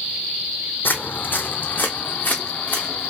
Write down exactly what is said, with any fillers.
(no speech)